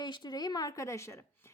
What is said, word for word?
değiştireyim arkadaşlarım.